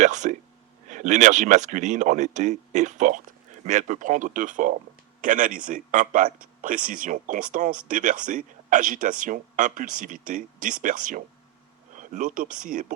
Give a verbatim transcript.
percée. L'énergie masculine en été est forte, mais elle peut prendre deux formes. Canaliser, impact, précision, constance, déverser, agitation, impulsivité, dispersion. L'autopsie est